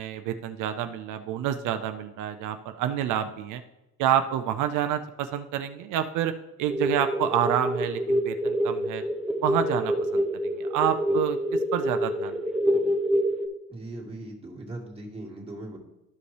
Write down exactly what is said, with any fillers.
वेतन ज़्यादा मिल रहा है, बोनस ज़्यादा मिल रहा है, जहाँ पर अन्य लाभ भी हैं, क्या आप वहाँ जाना च पसंद करेंगे या फिर एक जगह आपको आराम है लेकिन वेतन कम है, वहाँ जाना पसंद करेंगे? आप किस पर ज़्यादा ध्यान देंगे? जी, अभी दुविधा तो देखिए इन्हीं दो में